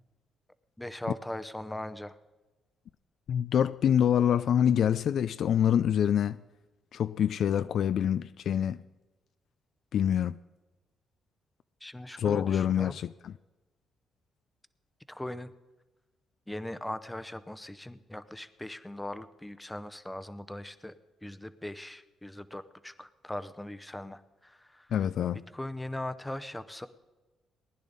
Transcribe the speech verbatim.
beş altı ay sonra anca. dört bin dolarlar falan hani gelse de işte onların üzerine çok büyük şeyler koyabileceğini bilmiyorum. Şimdi şunu Zor buluyorum düşünüyorum. gerçekten. Bitcoin'in yeni A T H yapması için yaklaşık beş bin dolarlık bir yükselmesi lazım. Bu da işte yüzde beş, yüzde dört buçuk tarzında bir yükselme. Evet abi. Bitcoin yeni A T H yapsa